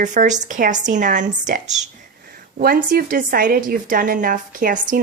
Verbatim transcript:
your first casting on stitch. Once you've decided you've done enough casting